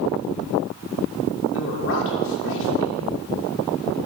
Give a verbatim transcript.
You're rotten frightening.